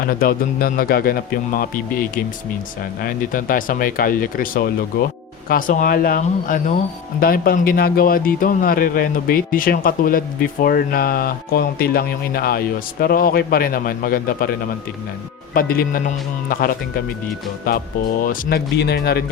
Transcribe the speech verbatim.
Ano daw, doon na nagaganap yung mga P B A games minsan. Ayun, dito na tayo sa may Calle Crisologo. Kaso nga lang, ano, ang dami palang ginagawa dito, nare-renovate. Di siya yung katulad before na konti lang yung inaayos. Pero okay pa rin naman, maganda pa rin naman tignan. Padilim na nung nakarating kami dito. Tapos, nag-dinner na rin